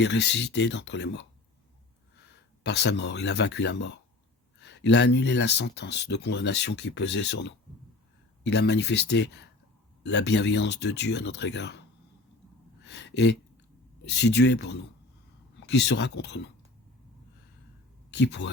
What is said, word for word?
est ressuscité d'entre les morts. Par sa mort, il a vaincu la mort. Il a annulé la sentence de condamnation qui pesait sur nous. Il a manifesté la bienveillance de Dieu à notre égard. Et si Dieu est pour nous, qui sera contre nous? Qui pourrait